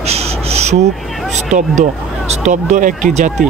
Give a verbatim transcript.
শোক স্তব্ধ স্তব্ধ একটি জাতি।